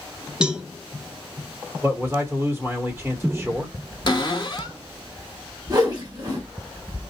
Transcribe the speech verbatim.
But was I to lose my only chance of short?